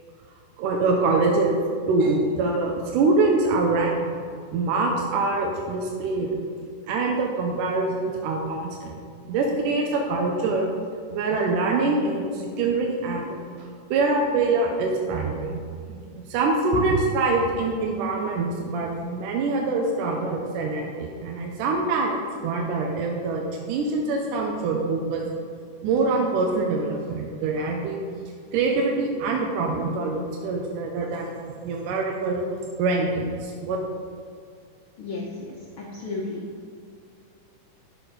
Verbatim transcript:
colleges too. The students are ranked, marks are displayed, and the comparisons are constant. This creates a culture where a learning is secondary and peer pressure is primary. Some students thrive in environments, but many others struggle silently. And I sometimes wonder if the education system should focus more on personal development, creativity, creativity and problem solving skills rather than numerical rankings. What Yes, yes, absolutely.